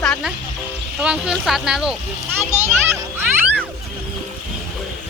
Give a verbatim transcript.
สัตว์นะระวังคลื่นสัตว์นะลูก